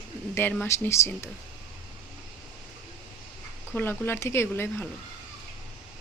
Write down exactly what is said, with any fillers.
দেড় মাস নিশ্চিন্ত। খোলাগুলার থেকে এগুলোই ভালো।